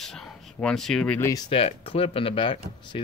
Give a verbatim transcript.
once you release that clip in the back, see